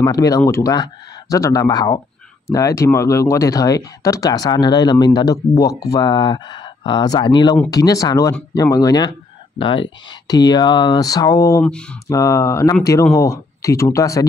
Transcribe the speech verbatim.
mặt bê tông của chúng ta rất là đảm bảo. Đấy, thì mọi người cũng có thể thấy tất cả sàn ở đây là mình đã được buộc và uh, giải ni lông kín hết sàn luôn nha mọi người nhé. Đấy, thì uh, sau uh, năm tiếng đồng hồ thì chúng ta sẽ đi